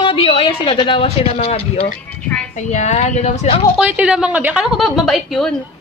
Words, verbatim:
Mga bio, ayan sila, dalawa sila mga bio. Ayan, dalawa sila. Ang kukulit nila mga bio. Akala ko ba mabait yun?